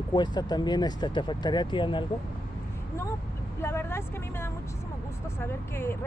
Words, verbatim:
¿Cuesta también, este, te afectaría a ti en algo? No, la verdad es que a mí me da muchísimo gusto saber que